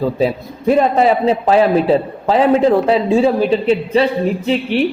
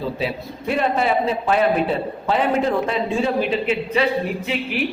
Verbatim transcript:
होते हैं। फिर आता है अपने पाया मीटर। पाया मीटर होता है ड्यूरोमीटर के जस्ट नीचे की